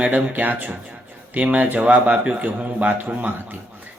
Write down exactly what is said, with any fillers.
Madam ક્યાં છો? તે મેં જવાબ આપ્યો કે હું બાથરૂમમાં હતી.